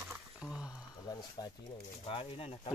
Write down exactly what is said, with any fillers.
Oh. Maganda sa pati na. Bali na.